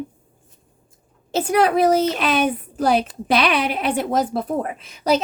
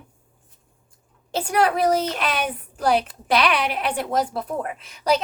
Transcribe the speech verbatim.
it's not really as, like, bad as it was before. Like,